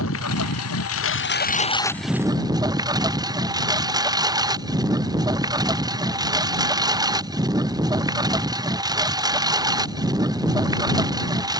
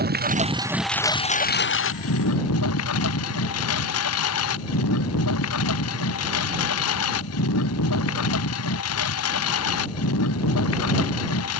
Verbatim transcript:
(no speech)